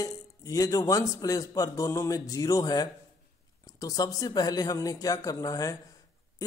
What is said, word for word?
ये जो ones place पर दोनों में जीरो है, तो सबसे पहले हमने क्या करना है,